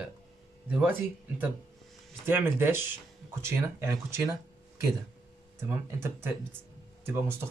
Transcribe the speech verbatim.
دلوقتي انت بتعمل داش كوتشينه، يعني كوتشينه كده تمام، انت بت... بتبقى مستقيم